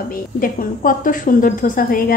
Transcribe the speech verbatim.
হবে। দেখুন কত সুন্দর ধোসা হয়ে গেল।